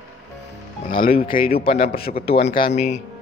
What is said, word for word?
Melalui kehidupan dan persekutuan kami,